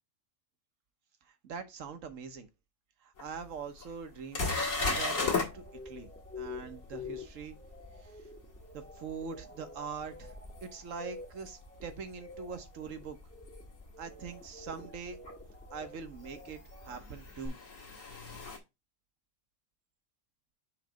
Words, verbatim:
That sound amazing. I have also dreamed of traveling to Italy and the history, the food, the art. It's like uh, stepping into a storybook. I think someday I will make it happen too.